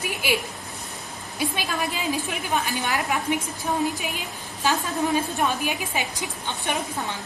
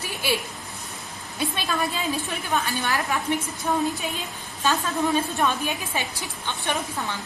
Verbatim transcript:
Eight इसमें कहा गया है निःशुल्क व अनिवार्य प्राथमिक शिक्षा होनी चाहिए। साथ साथ उन्होंने सुझाव दिया कि शैक्षिक अवसरों की समानता